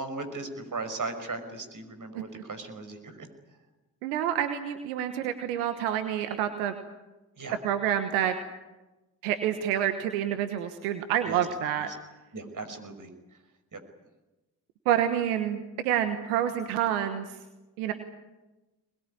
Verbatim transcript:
along with this before I sidetrack this? Do you remember what the question was you No, I mean, you you answered it pretty well telling me about the the Yeah. program that ta is tailored to the individual student. I Yes, loved that. yes. Yep, absolutely. Yep. But I mean, again, pros and cons, you kn